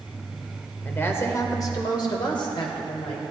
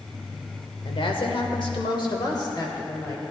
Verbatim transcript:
And as it happens to most of us, Doctor Bernard,